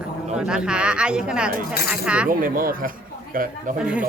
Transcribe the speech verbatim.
นะคะอายุขนาดนี้นะคะลงในหม้อค่ะก็เราให้